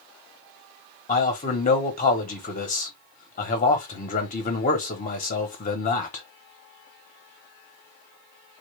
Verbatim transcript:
I offer no apology for this. I have often dreamt even worse of myself than that.